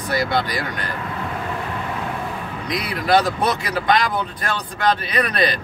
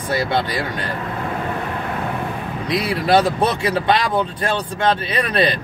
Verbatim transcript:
Say about the internet. We need another book in the Bible to tell us about the internet.